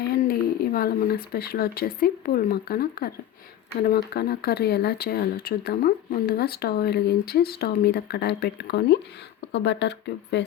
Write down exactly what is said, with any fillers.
అండి ఇవాళ మన స్పెషల్ వచ్చేసి పూల్ మక్కానా కర్రీ. మరి మక్కానా కర్రీ ఎలా చేయాలో చూద్దామా. ముందుగా స్టవ్ వెలిగించి స్టవ్ మీద కడాయి పెట్టుకొని ఒక బటర్ క్యూబ్ వేసి